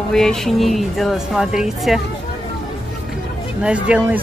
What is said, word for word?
Я еще не видела, смотрите. Она сделана из